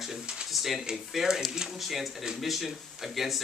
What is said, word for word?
to stand a fair and equal chance at admission against